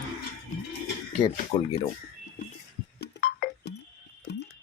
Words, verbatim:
கேட்டுக்கொள்கிறோம்.